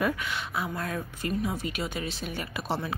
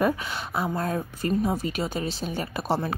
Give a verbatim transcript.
আমার বিভিন্ন ভিডিওতে রিসেন্টলি একটা কমেন্ট